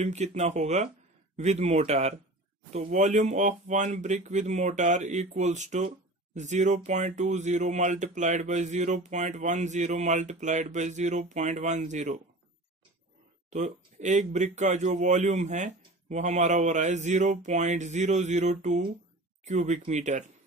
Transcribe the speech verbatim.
Volume कितना होगा with motor, तो volume of one brick with motor equals to zero point two zero multiplied by zero point one zero multiplied by zero point one zero। तो एक brick का जो volume है वो हमारा हो रहा है zero point zero zero two cubic metre.